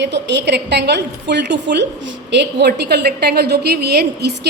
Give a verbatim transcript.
ये तो एक रेक्टेंगल फुल टू फुल, एक वर्टिकल रेक्टेंगल जो कि ये इसके